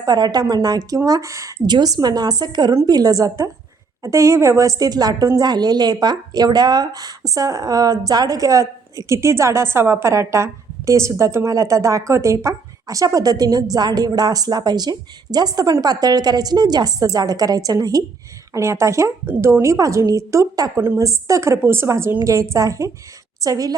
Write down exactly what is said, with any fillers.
पराठा म्हणा किंवा ज्यूस म्हणा असं करून पिलं जातं. आता हे व्यवस्थित लाटून झालेले आहे पा. एवढ्या असं जाड किती जाड असावा पराठा ते सुद्धा तुम्हाला आता दाखवते पा. अशा पद्धतीनं जाड एवढा असला पाहिजे. जास्त पण पातळ करायचं नाही, जास्त जाड करायचं नाही. आणि आता ह्या दोन्ही बाजूनी तूप टाकून मस्त खरपूस भाजून घ्यायचं आहे. चवीला